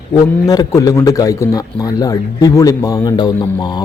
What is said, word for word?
ഒന്നര കൊല്ലം കൊണ്ട് കായ്ക്കുന്ന നല്ല അടിപൊളി മാങ്ങ ഉണ്ടാവുന്ന മാവ്